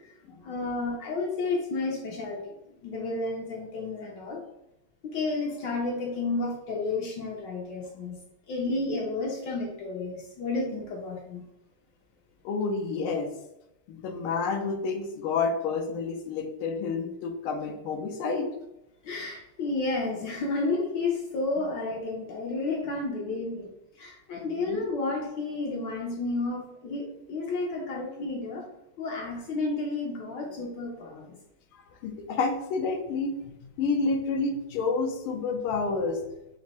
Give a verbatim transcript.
Uh, I would say it's my specialty, the villains and things and all. Okay, let's start with the king of delusional righteousness, Eddie Evers from Victorious. What do you think about him? Oh, yes. The man who thinks God personally selected him to commit homicide. Yes, I mean he's so arrogant. I really can't believe it. And do you know what he reminds me of? He is like a cult leader who accidentally got superpowers. Accidentally, he literally chose superpowers.